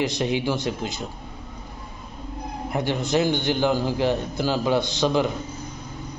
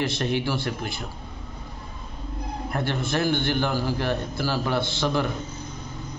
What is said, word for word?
शहीदों से पूछो। हज़रत हुसैन रज़ियल्लाहु अन्हु का इतना बड़ा सब्र